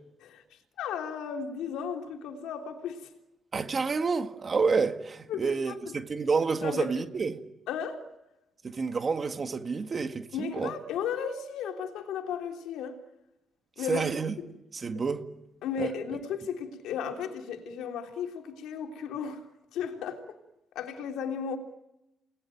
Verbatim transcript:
Ah, dix ans, un truc comme ça, pas plus. Ah, carrément! Ah ouais! Et c'était une grande Avec... responsabilité. Hein? C'était une grande responsabilité, Mais grave, effectivement. et on a réussi, hein, pense pas qu'on n'a pas réussi, hein. Mais bon, Sérieux? C'est beau. mais le truc, c'est que, tu- en fait, j'ai j'ai remarqué, il faut que tu aies au culot, tu vois, avec les animaux.